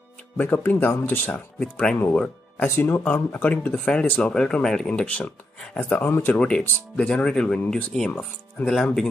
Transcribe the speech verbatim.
By coupling the armature shaft with prime mover, as you know, according to the Faraday's law of electromagnetic induction, as the armature rotates, the generator will induce E M F and the lamp begins